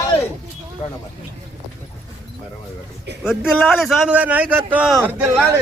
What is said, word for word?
వద్దిల్లాలి స్వామి గారి నాయకత్వం.